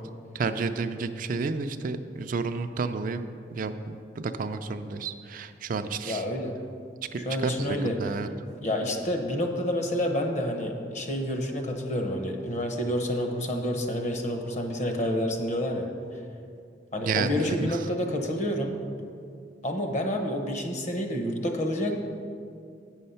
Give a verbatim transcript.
tercih edilebilecek bir şey değil de işte zorunluluktan dolayı ya burada kalmak zorundayız. Şu an için. Ya öyle. Çıkıp Şu an için çıkartmayalım. öyle. Evet. Ya işte bir noktada mesela ben de hani şey görüşüne katılıyorum. Hani üniversiteyi dört sene okursan dört sene, beş sene okursan bir sene kaybedersin diyorlar ya. Hani o Yani görüşe bir noktada katılıyorum. Ama ben abi o beşinci seneyi de yurtta kalacak